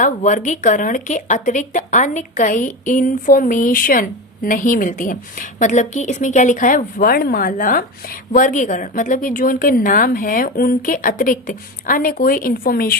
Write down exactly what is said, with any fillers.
वर्गीकरण के अतिरिक्त अन्य कई इंफॉर्मेशन नहीं मिलती है। मतलब कि इसमें क्या लिखा है, वर्णमाला वर्गीकरण, मतलब कि जो इनके नाम है उनके अतिरिक्त अन्य कोई इंफॉर्मेशन